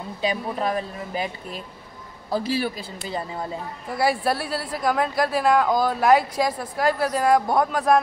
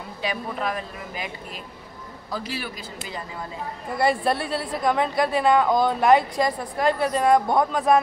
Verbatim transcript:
हम tempo traveller में बैठ के अगली लोकेशन पे जाने वाले हैं। तो गाइस जल्दी जल्दी से कमेंट कर देना और लाइक शेयर सब्सक्राइब कर देना, बहुत मज़ा